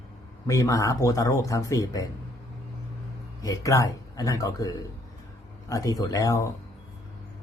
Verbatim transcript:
มีมหาโพธิรูปทั้งสี่เป็นเหตุใกล้อันนั้นก็คือที่สุดแล้ว